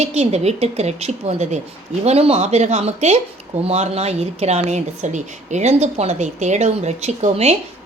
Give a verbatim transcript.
இந்த வீட்டுக்கு ரட்சிப்பு வந்தது, இவனும் ஆபிரகாமுக்கு குமாரனாய் இருக்கிறானே என்று சொல்லி இழந்து போனதை தேடவும் ரட்சிக்கவுமே